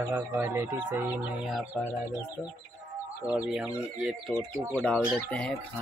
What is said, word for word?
का क्वालिटी सही नहीं आ पा रहा है दोस्तों। तो अभी हम ये तोतू को डाल देते हैं खाना।